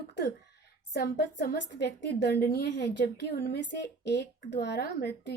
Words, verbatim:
युक्त संपत्ति समस्त व्यक्ति दंडनीय है, जबकि उनमें से एक द्वारा मृत्यु